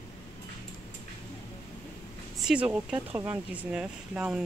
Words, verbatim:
six euros quatre-vingt-dix-neuf. Là, on